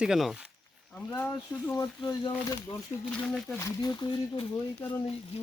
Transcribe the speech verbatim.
কেন? আমরা শুধুমাত্র এই যে আমাদের দর্শকদের জন্য একটা ভিডিও তৈরি করব, এই কারণে